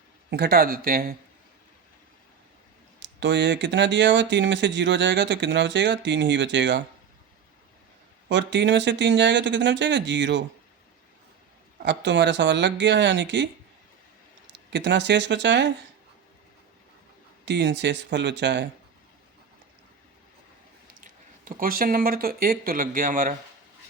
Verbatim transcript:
घटा देते हैं। तो ये कितना दिया हुआ, तीन में से जीरो जाएगा तो कितना बचेगा, तीन ही बचेगा। और तीन में से तीन जाएगा तो कितना बचेगा, जीरो। अब तो हमारा सवाल लग गया है, यानी कि कितना शेष बचा है, तीन शेषफल बचा है। तो क्वेश्चन नंबर तो एक तो लग गया हमारा।